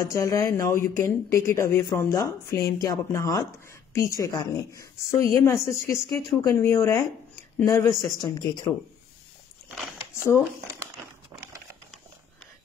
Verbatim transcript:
चल रहा है। Now you can take it away from the flame, कि आप अपना हाथ पीछे कर लें। सो so, ये मैसेज किसके थ्रू कन्वे हो रहा है? नर्वस सिस्टम के थ्रू। सो